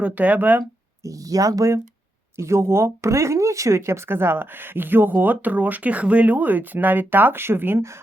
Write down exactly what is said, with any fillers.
про тебе якби його пригнічують, я б сказала. Його трошки хвилюють, навіть так, що він